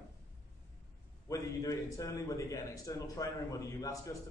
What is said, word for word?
Whether you do it internally, whether you get an external trainer in, whether you ask us to